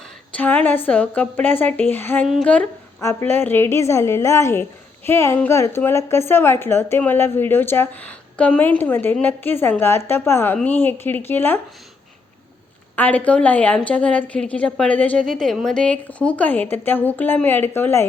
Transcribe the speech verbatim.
छान असं कपड्यासाठी हँगर आपलं रेडी झालेलं आहे. हे हँगर तुम्हाला कसं वाटलं ते मला व्हिडिओच्या कमेंटमध्ये नक्की सांगा. आता पहा, मी हे खिडकीला अडकवलं आहे. आमच्या घरात खिडकीच्या पडद्याच्या तिथे मध्ये एक हुक आहे, तर त्या हुकला मी अडकवलं आहे.